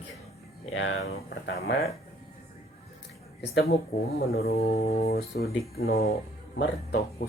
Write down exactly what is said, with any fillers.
Yang pertama, sistem hukum menurut Sudikno Mertoku